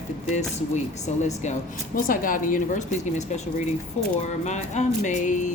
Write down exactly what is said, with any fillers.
this week. So let's go. Most High God in the universe, please give me a special reading for my amazing